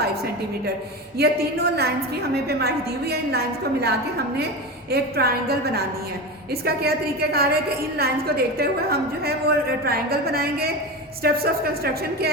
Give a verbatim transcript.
Five centimetre. ये तीनों lines की हमें पैमाइश दी हुई है। इन लाइंस को मिला के हमने एक ट्राइंगल बनानी है। इसका क्या तरीक़ाकार है कि इन लाइंस को देखते हुए हम जो है वो ट्राइंगल बनाएंगे। स्टेप्स ऑफ कंस्ट्रक्शन क्या